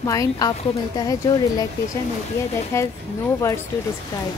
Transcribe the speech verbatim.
Mind आपको मिलता है, जो रिलैक्सेशन मिलती है, that has no words to describe.